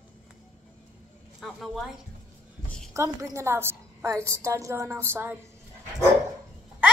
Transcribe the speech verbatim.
I don't know why. Gonna bring it out. Alright, it's done going outside.